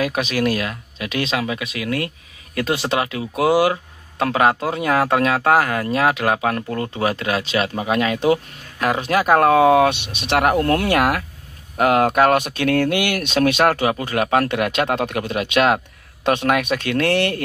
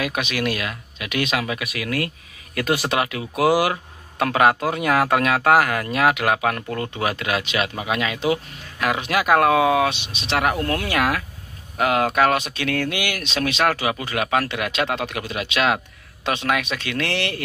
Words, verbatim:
ke sini ya. Jadi sampai ke sini itu setelah diukur temperaturnya ternyata hanya delapan puluh dua derajat. Makanya itu harusnya kalau secara umumnya e, kalau segini ini semisal dua puluh delapan derajat atau tiga puluh derajat, terus naik segini